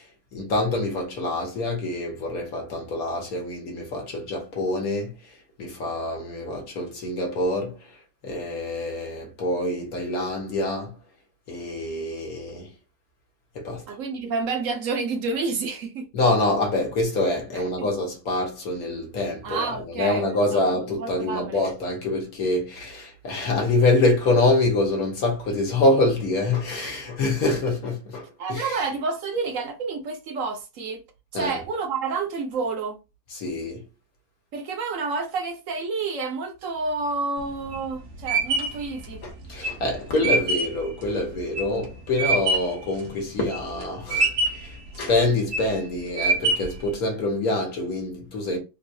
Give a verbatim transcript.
Intanto mi faccio l'Asia, che vorrei fare tanto l'Asia, quindi mi faccio il Giappone, mi, fa- mi faccio il Singapore, eh, poi Thailandia e, e basta. Ah, quindi ti fai un bel viaggione di due mesi. No, no, vabbè, questo è, è una cosa sparso nel tempo, Ah, eh, ok, non è una cosa pensavo tutta di una andare. botta, anche perché eh, a livello economico sono un sacco di soldi, eh. Eh, però guarda, ti posso dire che alla fine in questi posti, cioè, Eh, uno paga tanto il volo, sì, perché poi una volta che sei lì è molto, cioè, molto easy. eh, quello è vero, quello è vero, però comunque sia, spendi, spendi, eh, perché è pur sempre un viaggio, quindi tu sei